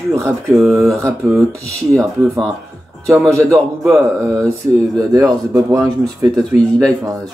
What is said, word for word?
Rap, que, rap euh, cliché, un peu, enfin... Tu vois, moi j'adore Booba, euh, d'ailleurs c'est pas pour rien que je me suis fait tatouer Easy Life, hein.